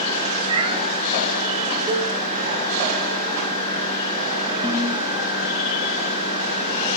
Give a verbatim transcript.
(no speech)